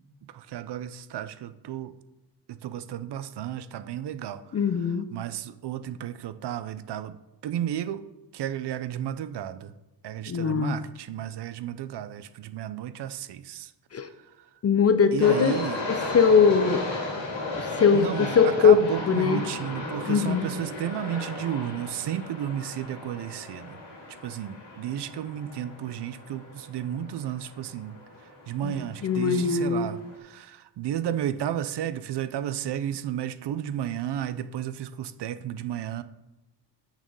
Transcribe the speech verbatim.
Porque agora esse estágio que eu tô, eu tô gostando bastante, tá bem legal. Uhum. Mas o outro emprego que eu tava, ele tava, primeiro, que era, ele era de madrugada. Era de Ah, telemarketing, mas era de madrugada, era tipo de meia-noite às seis. muda E todo o aí, seu, o seu, o não, seu acabou com corpo, a minha né? rotina, porque eu sou uma pessoa Uhum. extremamente diurna. Eu sempre dormi cedo e acordei cedo. Tipo assim, desde que eu me entendo por gente, porque eu estudei muitos anos, tipo assim, de manhã. Acho De que desde, sei manhã. lá, desde a minha oitava série, eu fiz a oitava série, o ensino médio todo de manhã, aí depois eu fiz curso técnico de manhã.